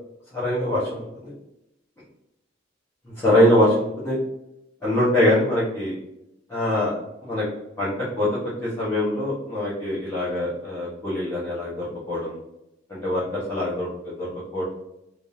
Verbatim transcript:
సరైన వర్షం ఉంటుంది. సరైన వర్షం ఉంటుంది. అన్నుంటాయి గానీ మనకి ఆహ్, మనకి పంట కోతకొచ్చే సమయంలో మనకి ఇలాగ ఆహ్, కూలీలు గాని అలాగ దొరకకపోవడం, అంటే వర్కర్స్ అలాగ దొరక దొరకకపోవడం.